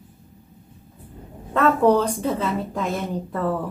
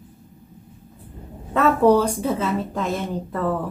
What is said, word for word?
Tapos, gagamit tayo nito.